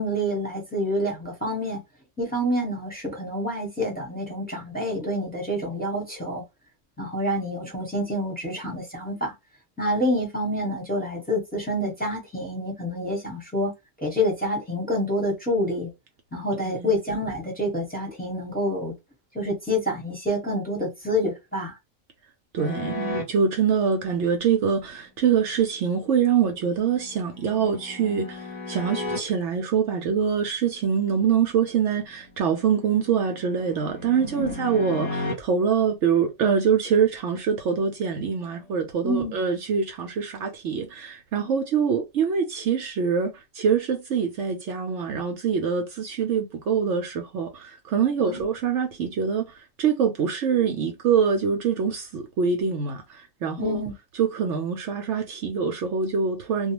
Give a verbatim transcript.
力来自于两个方面，一方面呢是可能外界的那种长辈对你的这种要求，然后让你有重新进入职场的想法。那另一方面呢，就来自自身的家庭，你可能也想说给这个家庭更多的助力，然后在为将来的这个家庭能够就是积攒一些更多的资源吧。对，就真的感觉这个这个事情会让我觉得想要去想要去起来说把这个事情能不能说现在找份工作啊之类的。但是就是在我投了比如呃就是其实尝试投投简历嘛，或者投投呃去尝试刷题，然后就因为其实其实是自己在家嘛，然后自己的自驱力不够的时候，可能有时候刷刷题觉得这个不是一个就是这种死规定嘛，然后就可能刷刷题有时候就突然